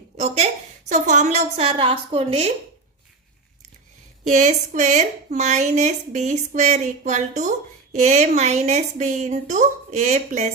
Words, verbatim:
Okay, so formula ఒకసారి రాసుకోండి. ఏ square minus B square equal to A minus B into A plus